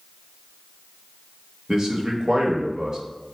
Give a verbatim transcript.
This is required of us.